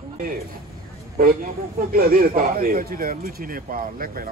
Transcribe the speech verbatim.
เปิดยาบุกพวกเกลือที่ตลาดเอง